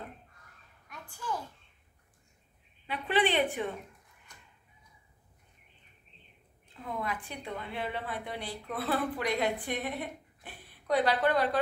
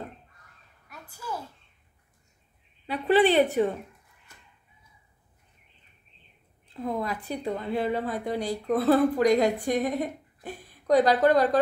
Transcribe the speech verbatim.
আছে না খুলে দিয়েছো? ও আছে তো, আমি ভাবলাম হয়তো নেই, পড়ে গেছে। কই বার করো বার করো।